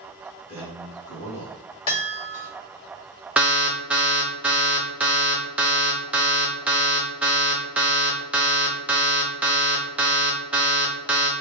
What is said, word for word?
and go along.